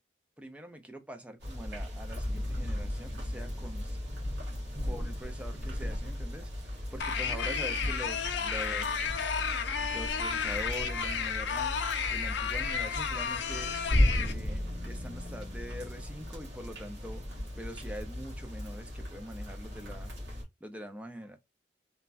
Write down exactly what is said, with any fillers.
primero me quiero pasar como a la, a la siguiente generación, que sea con, con el procesador que sea, ¿sí me entendés? Porque pues ahora sabes que los, los, los procesadores, los modernos de la antigua generación solamente eh, están hasta D D R cinco y por lo tanto velocidades mucho menores que pueden manejar los de la, los de la nueva generación.